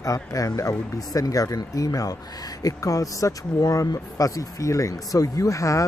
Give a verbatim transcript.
up and I would be sending out an email. It caused such warm, fuzzy feelings. So you have